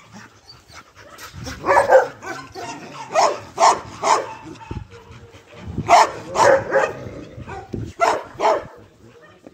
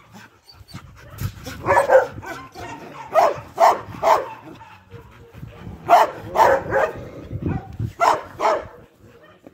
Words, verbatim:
(no speech)